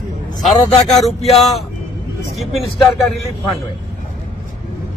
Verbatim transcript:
शारदा का रुपया chief minister का रिलीफ फंड में